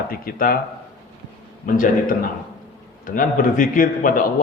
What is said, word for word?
hati kita menjadi tenang dengan berzikir kepada Allah